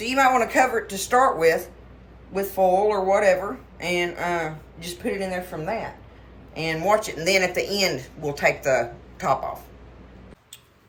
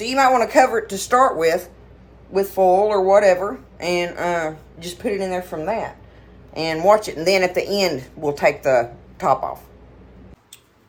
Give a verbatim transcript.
You might want to cover it to start with, with foil or whatever, and uh, just put it in there from that. And watch it, and then at the end, we'll take the top off.